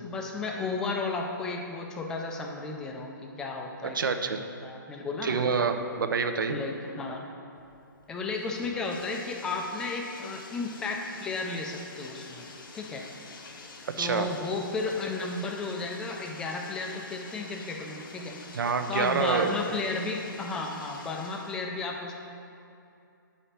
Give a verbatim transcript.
बस मैं ओवरऑल आपको एक वो छोटा सा समरी दे रहा हूँ कि क्या होता है, अच्छा अच्छा, कैसे होता है। आपने बोला ठीक ना है, वो बताइए कि बताइए। लाइक हाँ, ए, वो लाइक उसमें क्या होता है कि आप ना एक इम्पैक्ट प्लेयर ले सकते हो उसमें, ठीक है। तो अच्छा। वो फिर नंबर जो हो जाएगा, ग्यारह प्लेयर तो खेलते हैं क्रिकेट में, ठीक है। हाँ, तो आप ग्यारह। बारहवां प्लेयर भी, हाँ हाँ, बारहवां प्लेयर भी आप उस